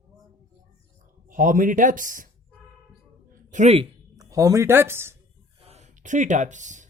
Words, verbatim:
How many types? Three. How many types? Three types.